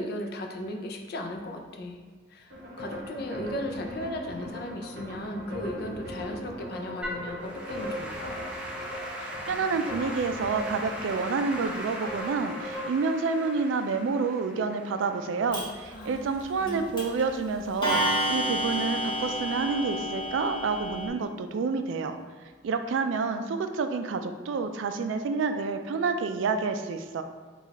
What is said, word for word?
의견을 다 듣는 게 쉽지 않을 것 같아. 가족 중에 의견을 잘 표현하지 않는 사람이 있으면 그 의견도 자연스럽게 반영하려면 어떻게 하면 좋을까? 편안한 분위기에서 가볍게 원하는 걸 물어보거나 익명 설문이나 메모로 의견을 받아보세요. 일정 초안을 보여주면서 이 부분을 바꿨으면 하는 게 있을까? 라고 묻는 것도 도움이 돼요. 이렇게 하면 소극적인 가족도 자신의 생각을 편하게 이야기할 수 있어.